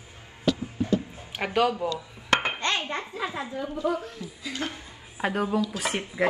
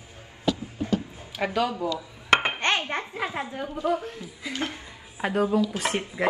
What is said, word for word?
Adobo. Hey, that's not adobo. Adobong pusit, guys.